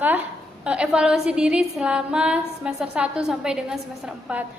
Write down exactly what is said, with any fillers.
evaluasi diri selama semester satu sampai dengan semester empat.